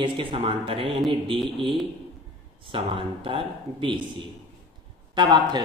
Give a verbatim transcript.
इसके समांतर है, यानी डी ई समांतर बी सी। तब आप